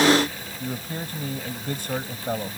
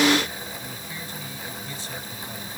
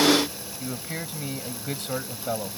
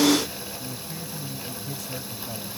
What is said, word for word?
You appear to me a good sort of fellow.